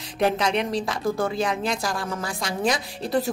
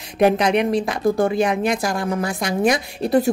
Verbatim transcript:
dan kalian minta tutorialnya cara memasangnya, itu juga